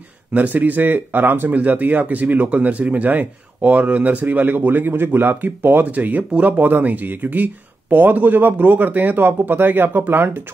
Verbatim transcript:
Nursery से आराम से मिल जाती है। आप किसी भी लोकल नर्सरी में जाएं और नर्सरी वाले को बोलें कि मुझे गुलाब की पौध चाहिए, पूरा पौधा नहीं चाहिए, क्योंकि पौध को जब आप ग्रो करते हैं तो आपको पता है कि आपका प्लांट